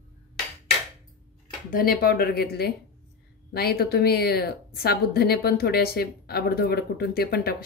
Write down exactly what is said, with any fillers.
धने पावडर घेतले, नाही तर तुम्ही साबुत धने पण थोडे असे आबडधोबड कुटून ते पण टाकू